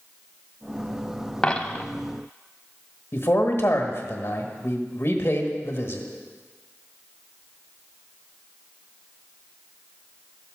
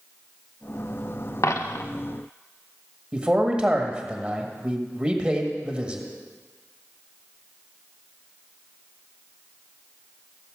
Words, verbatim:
Before retiring for the night, we repaid the visit.